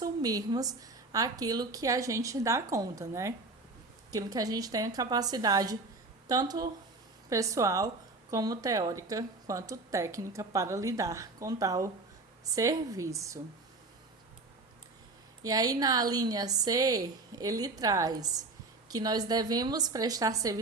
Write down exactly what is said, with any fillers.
assumirmos aquilo que a gente dá conta, né? Aquilo que a gente tem a capacidade, tanto pessoal como teórica, quanto técnica, para lidar com tal serviço. E aí na linha C, ele traz que nós devemos prestar serviço